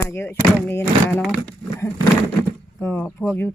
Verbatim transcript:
เยอะช่วงนี้นะคะเนาะก็พวกยู